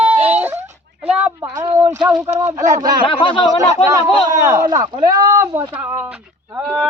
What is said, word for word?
અલે આ મારો ઓળખા હું કરવા નાખો નાખો નાખો નાખો લે બચા